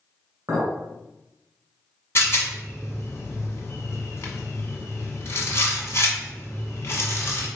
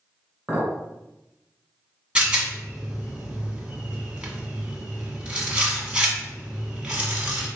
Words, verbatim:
(no speech)